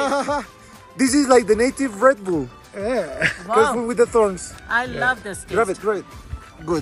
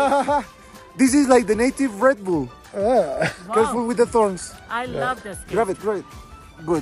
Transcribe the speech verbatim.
This is like the native Red Bull. Yeah. Wow. Careful with the thorns. I yeah. love this taste. Grab it, grab it. Good.